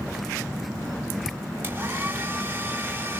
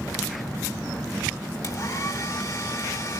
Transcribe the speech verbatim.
(no speech)